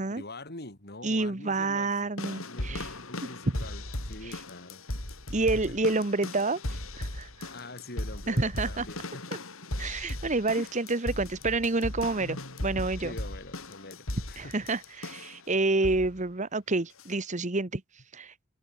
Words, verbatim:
Y Barney, ¿no? Y Barney. Barney. El principal, sí, claro. ¿Y el, ¿Y el hombre dog? Ah, sí, el hombre dog. Bueno, hay varios clientes frecuentes, pero ninguno como Homero. Bueno, voy yo. Sí, Homero, Homero. eh, ok, listo, siguiente.